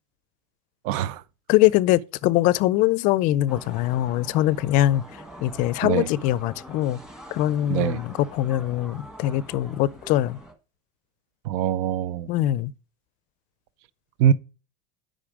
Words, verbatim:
그게 근데 그 뭔가 전문성이 있는 거잖아요. 저는 그냥 이제 네, 사무직이어가지고 네. 그런 거 보면은 되게 좀 멋져요. 어, 네.